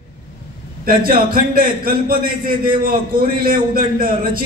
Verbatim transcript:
त्याचे अखंड कल्पनेचे देव कोरिले उदंड रची